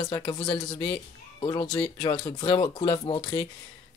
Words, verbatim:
J'espère que vous allez tous bien. Aujourd'hui, j'ai un truc vraiment cool à vous montrer.